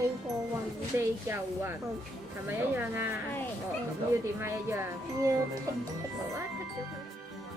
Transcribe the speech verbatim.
個雲，四嚿雲，係咪一樣啊？係。哦，咁要點啊？一樣。要剔。好啊，剔咗佢。